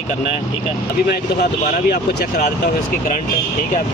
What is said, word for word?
करना है। ठीक है, अभी मैं एक दफ़ा दोबारा भी आपको चेक करा देता हूँ इसके करंट। ठीक है,